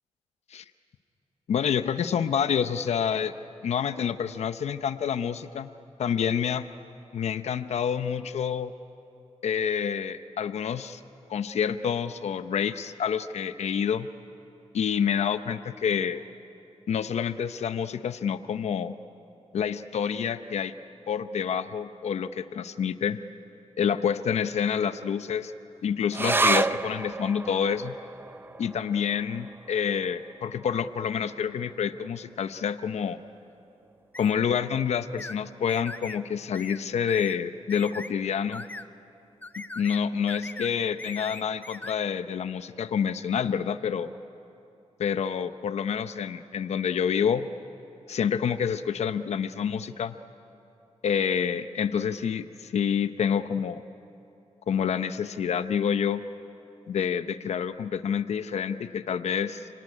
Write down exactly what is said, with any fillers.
Bueno, yo creo que son varios, o sea, eh, nuevamente en lo personal sí me encanta la música, también me ha, me ha encantado mucho eh, algunos conciertos o raves a los que he ido y me he dado cuenta que no solamente es la música, sino como la historia que hay por debajo o lo que transmite, eh, la puesta en escena, las luces, incluso los videos que ponen de fondo, todo eso. Y también, eh, porque por lo, por lo menos quiero que mi proyecto musical sea como, como un lugar donde las personas puedan como que salirse de, de lo cotidiano. No, no es que tenga nada en contra de, de la música convencional, ¿verdad? Pero, pero por lo menos en, en donde yo vivo, siempre como que se escucha la, la misma música. Eh, entonces sí, sí tengo como, como la necesidad, digo yo, de, de crear algo completamente diferente y que tal vez